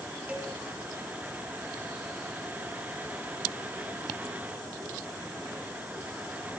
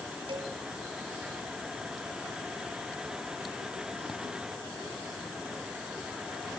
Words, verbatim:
(no speech)